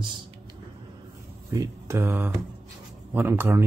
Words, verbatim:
with uh, what I'm currently